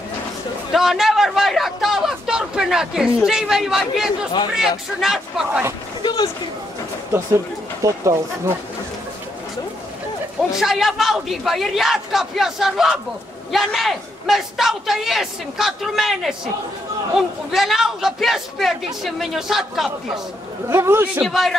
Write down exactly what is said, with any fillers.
Tā nevar vairāk tālāk turpināties. Dzīvei vajag iet uz priekšu un atpakaļ. Tas ir totāls, nu. Un šajā valdībā ir jāatkāpjas ar labu. Ja nē, mēs tautai iesim katru mēnesi un vienalga piespiedīsim viņus atkāpties. Viņi vairāk